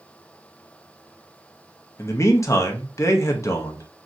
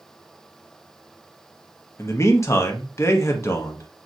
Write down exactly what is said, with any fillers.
In the meantime, day had dawned,